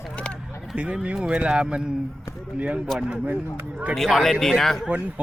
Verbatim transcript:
ถึงไอ้มิวเวลามันเลี้ยงบอลมัน อันนี้ออนเล่นดีนะ